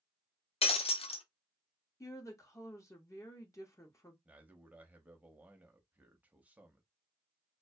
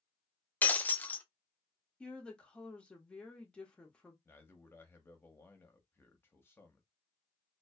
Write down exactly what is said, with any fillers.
Here the colors are very different from... Neither would I have Evelina up here till summit.